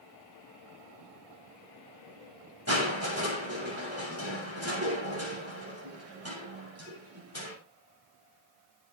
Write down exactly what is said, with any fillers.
(no speech)